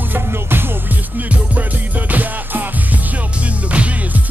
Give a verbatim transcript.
With a notorious nigga ready to die, I jumped in the Benz.